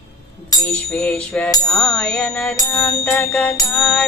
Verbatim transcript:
Visvesvaraya नरान्तकदाय